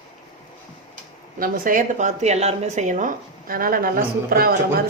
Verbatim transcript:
நம்ம செய்யறதை பார்த்து எல்லாருமே செய்யணும். அதனால நல்லா சூப்பராக வர மாதிரி